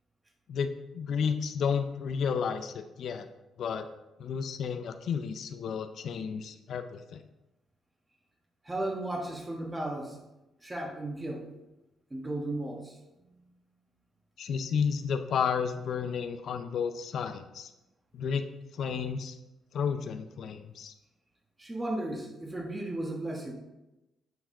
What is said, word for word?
The Greeks don't realize it yet, but losing Achilles will change everything. Helen watches from the palace, trapped in guilt and golden walls. She sees the fires burning on both sides, Greek flames, Trojan flames. She wonders if her beauty was a blessing.